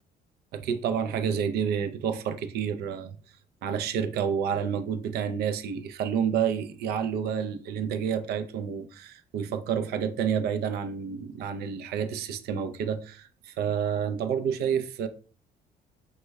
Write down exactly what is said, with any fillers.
أكيد طبعا حاجة زي دي بتوفر كتير آه، على الشركة وعلى المجهود بتاع الناس، يخلوهم بقى يعلوا بقى الإنتاجية بتاعتهم و- ويفكروا في حاجات تانية بعيدا عن عن الحاجات السيستم أو كده. فأنت برضو شايف